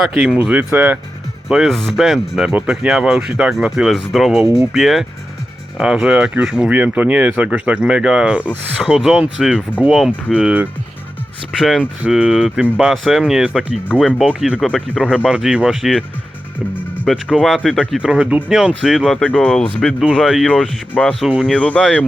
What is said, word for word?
takiej muzyce to jest zbędne, bo techniawa już i tak na tyle zdrowo łupie, a że jak już mówiłem, to nie jest jakoś tak mega schodzący w głąb y, sprzęt y, tym basem, nie jest taki głęboki, tylko taki trochę bardziej właśnie beczkowaty, taki trochę dudniący, dlatego zbyt duża ilość basu nie dodaje mu